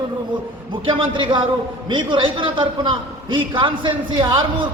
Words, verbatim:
ముఖ్యమంత్రి గారు మీకు రైతుల తరపున ఈ కాన్స్టెన్సీ ఆర్మూర్